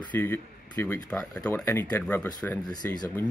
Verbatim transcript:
A few, few weeks back, I don't want any dead rubbers for the end of the season. We